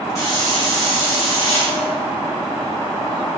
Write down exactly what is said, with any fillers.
(no speech)